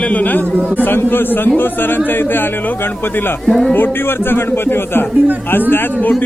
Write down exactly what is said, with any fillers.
ना संतोष संतोष सरांच्या इथे आलेलो गणपतीला, बोटीवरचा गणपती होता. आज त्याच बोटी